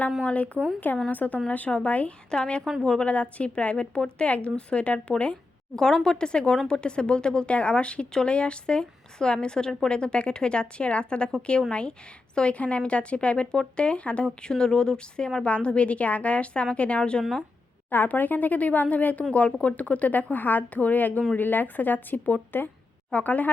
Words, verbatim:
আসসালামু আলাইকুম, কেমন আছো তোমরা সবাই? তো আমি এখন ভোরবেলা যাচ্ছি প্রাইভেট পড়তে, একদম সোয়েটার পরে। গরম পড়তেছে গরম পড়তেছে বলতে বলতে আবার শীত চলেই আসছে। সো আমি সোয়েটার পরে একদম প্যাকেট হয়ে যাচ্ছি, আর রাস্তা দেখো কেউ নাই। সো এখানে আমি যাচ্ছি প্রাইভেট পড়তে, আর দেখো কি সুন্দর রোদ উঠছে। আমার বান্ধবী এদিকে আগায় আসছে আমাকে নেওয়ার জন্য। তারপর এখান থেকে দুই বান্ধবী একদম গল্প করতে করতে দেখো হাত ধরে একদম রিল্যাক্সে যাচ্ছি পড়তে। সকালে